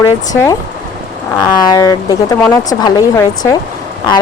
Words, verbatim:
করেছে আর দেখে তো মনে হচ্ছে ভালোই হয়েছে। আর